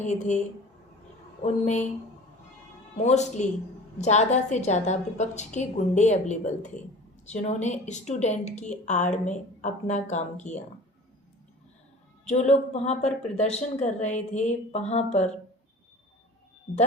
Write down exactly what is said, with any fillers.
रहे थे उनमें मोस्टली ज़्यादा से ज़्यादा विपक्ष के गुंडे अवेलेबल थे जिन्होंने स्टूडेंट की आड़ में अपना काम किया। जो लोग वहाँ पर प्रदर्शन कर रहे थे वहाँ पर